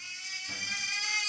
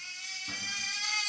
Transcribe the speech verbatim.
(no speech)